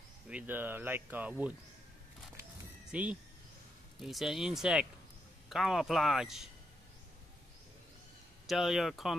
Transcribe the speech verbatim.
with uh, like uh, wood. See, it's an insect camouflage. Tell your comment.